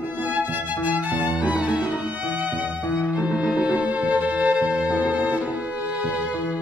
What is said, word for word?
(no speech)